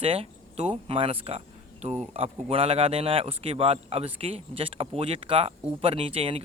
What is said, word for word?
से to minus का, तो आपको गुणा लगा देना है। उसके बाद अब इसके जस्ट अपोजिट का ऊपर नीचे यानी कि